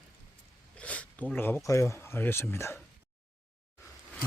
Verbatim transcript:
또 올라가 볼까요? 알겠습니다.